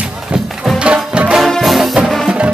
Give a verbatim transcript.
(no speech)